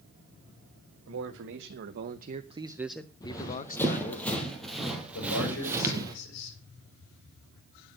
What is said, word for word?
For more information or to volunteer, please visit LibriVox dot org. The larger the synthesis.